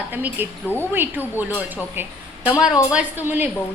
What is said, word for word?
તમે કેટલું મીઠું બોલો છો કે તમારો અવાજ તો મને બહુ